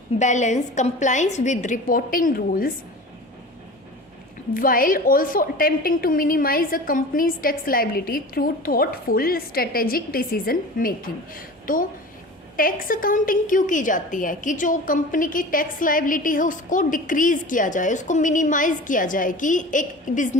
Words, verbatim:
balance compliance with reporting rules while also attempting to minimize a company's tax liability through thoughtful strategic decision making. तो tax accounting क्यों की जाती है कि जो कंपनी की टैक्स लायबिलिटी है उसको डिक्रीज़ किया जाए, उसको मिनिमाइज़ किया जाए, कि एक बिजनेस